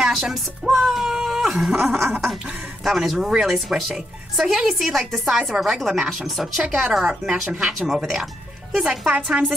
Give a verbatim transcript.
Gosh, I'm so, whoa. That one is really squishy. So here you see like the size of a regular Mash'em. So check out our Mash'em Hatchem over there. He's like five times the